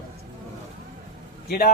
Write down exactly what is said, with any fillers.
ਜਿਹੜਾ